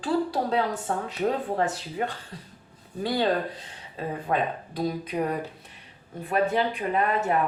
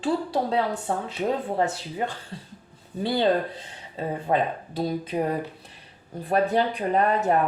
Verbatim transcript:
toutes tomber enceinte, je vous rassure. Mais euh, euh, voilà, donc euh, on voit bien que là, il y a